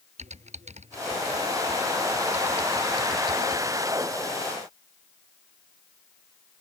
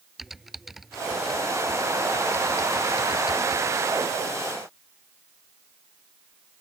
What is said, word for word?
(no speech)